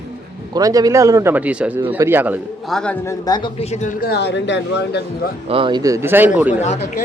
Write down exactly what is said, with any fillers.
குறைஞ்ச விலை எழுநூற்றம்பது டிஷர்ட் பெரிய ஆக்களுக்கு. பேங்க் ஆஃப் டிஷர்ட் இருக்கு ரெண்டாயிரம் ரூபா ரெண்டாயிரம் ரூபா. ஆ இது டிசைன் கோடிங்க.